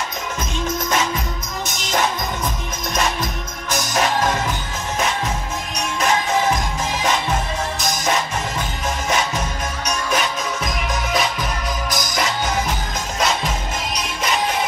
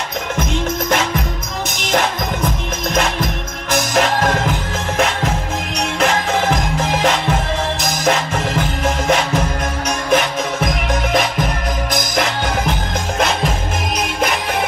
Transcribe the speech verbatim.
(no speech)